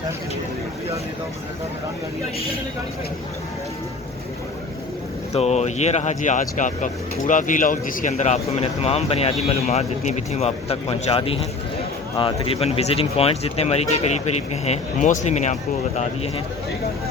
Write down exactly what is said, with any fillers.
तो ये रहा जी आज का आपका पूरा व्लॉग, जिसके अंदर आपको मैंने तमाम बुनियादी मालूमात जितनी भी थी वो आप तक पहुंचा दी हैं। तकरीबन विज़िटिंग पॉइंट्स जितने मरी के करीब करीब के हैं मोस्टली मैंने आपको बता दिए हैं।